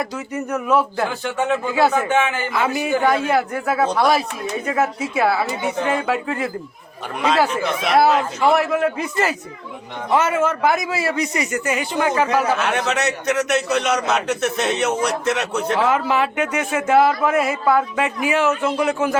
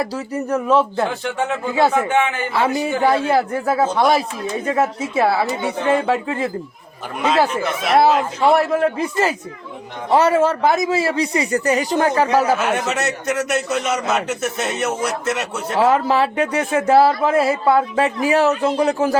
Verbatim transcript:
দুই তিনজন লোক দেন, ঠিক আছে? আমি যাইয়া যে জায়গা ফালাইছি এই জায়গা থেকে আমি বিশ্রাই বাইর করিয়ে দিব, ঠিক আছে? সবাই বলে বিশ্রাইছে, আর ওর বাড়ি বইয়ে বিশ্রাইছে, এই সময় কার বালটা আর মাঠে দেশে দেওয়ার পরে এই পার্ক ব্যাগ নিয়ে ও জঙ্গলে কোন